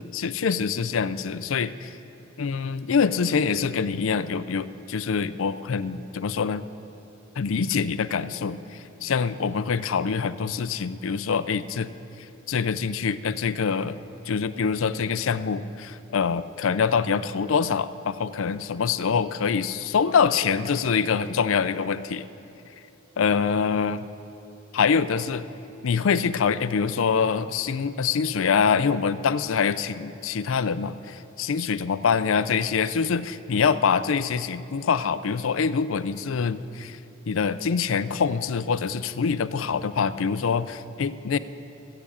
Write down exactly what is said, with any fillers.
确确实是这样子，所以，嗯，因为之前也是跟你一样，有有，就是我很怎么说呢，很理解你的感受。像我们会考虑很多事情，比如说，诶，这这个进去，呃，这个就是比如说这个项目，呃，可能要到底要投多少，然后可能什么时候可以收到钱，这是一个很重要的一个问题。呃，还有的是你会去考虑，诶比如说薪呃薪水啊，因为我们当时还有请其他人嘛，薪水怎么办呀？这一些就是你要把这一些情规划好。比如说，诶，如果你是你的金钱控制或者是处理的不好的话，比如说，诶，那